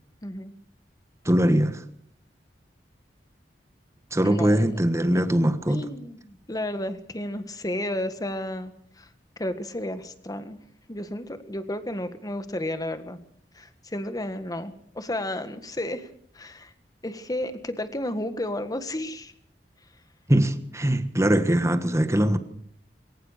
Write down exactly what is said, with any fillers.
Ujú. ¿Tú lo harías? Solo puedes No, entenderle a tu mascota. la verdad es que no sé, o sea, creo que sería extraño. Yo siento, yo creo que no me gustaría, la verdad. Siento que no. O sea, no sé. Es que, ¿qué tal que me juzgue o algo así? Claro, es que, ajá, tú sabes que las